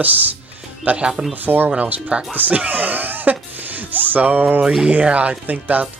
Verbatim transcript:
that happened before when I was practicing. So yeah, I think that